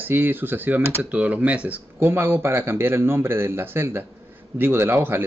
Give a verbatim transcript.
así sucesivamente todos los meses. ¿Cómo hago para cambiar el nombre de la celda? Digo, de la hoja.